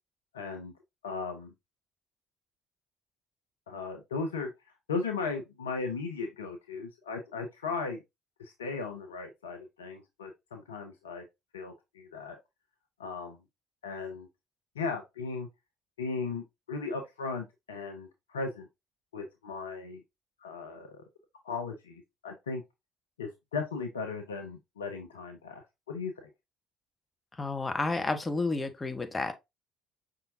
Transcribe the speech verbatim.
And, um uh, those are those are my my immediate go-tos. I I try to stay on the right side of things, but sometimes I fail to do that. Um, and yeah, being being really upfront and present with my uh, apologies, I think is definitely better than letting time pass. What do you think? Oh, I absolutely agree with that.